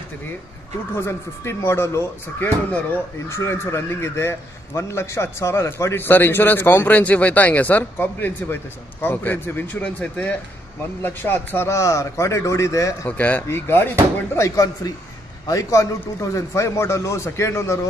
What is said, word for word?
two thousand fifteen ಮಾಡಲು second owner insurance running ಇದೆ ಒಂದ್ ಲಕ್ಷ ಹತ್ತು ಸಾವಿರ ರೆಕಾರ್ಡೆಡ್ ಸರ್ ಇನ್ಶೂರೆನ್ಸ್ ಕಾಂಪ್ರಿಹೆನ್ಸಿವ್ ಐತಾ ಹೆಂಗೆ ಸರ್ ಕಾಂಪ್ರಿಹೆನ್ಸಿವ್ ಐತೆ ಸರ್ ಕಾಂಪ್ರಿಹೆನ್ಸಿವ್ ಇನ್ಶೂರೆನ್ಸ್ ಐತೆ ಒಂದ್ ಲಕ್ಷ ಹತ್ತು ಸಾವಿರ ರೆಕಾರ್ಡೆಡ್ ಓಡಿದೆ ಈ ಗಾಡಿ ತಗೊಂಡ್ರೆ icon free icon two thousand five ಮಾಡಲು ಸೆಕೆಂಡ್ ಓನರು